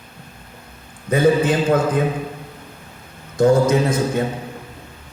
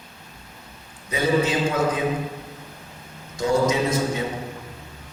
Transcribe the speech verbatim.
Dele tiempo al tiempo. Todo tiene su tiempo.